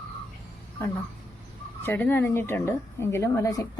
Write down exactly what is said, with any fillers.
കണ്ടോ, ചെടി നനഞ്ഞിട്ടുണ്ട് എങ്കിലും വല്ല ശക്തി